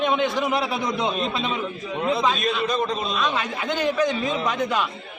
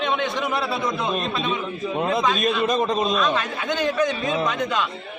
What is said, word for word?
ఏమైనా వేసుకుని ఉన్నారా తోడు ఈ పందెం అదే చెప్పేది మీరు బాధ్యత